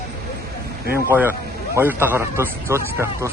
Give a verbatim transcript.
Ийм гоё хоёр дагарах тус, зурж тавих тус